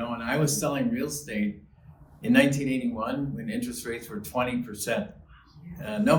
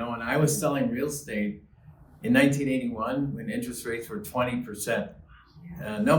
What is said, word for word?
When I was selling real estate in nineteen eighty-one, when interest rates were twenty percent, uh, no